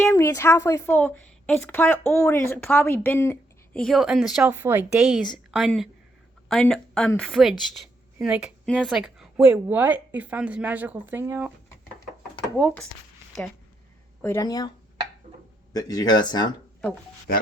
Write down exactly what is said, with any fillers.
family, it's halfway full. It's probably old and it's probably been here on the shelf for like days, un, un, um, fridged. And like, and it's like, wait, what? We found this magical thing out. Whoops. Okay. Are we done now? Did you hear that sound? Oh. That